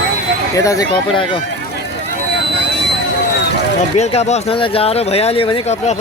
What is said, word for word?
यता चाहिँ कपडाको बेलुका बस्नलाई जाडो भइहाल्यो भने कपडा